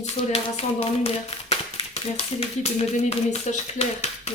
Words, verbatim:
solaire va s'endormir. Merci l'équipe de me donner des messages clairs.